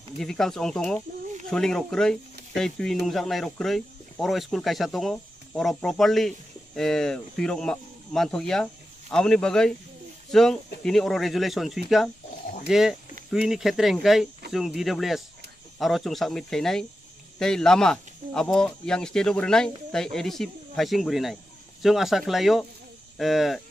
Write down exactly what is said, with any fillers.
difficult ong tongo suling rokrei tei tui nungjak nai rokrei oro school kaisa tongo oro properly tui rok manthokya amni bagai जों दिनै oro resolution suika je tuini khetre hingkai जों D W S aro जों submit khainai tei lama abo yang state burinai tei A D C faising burinai जों asa khlaio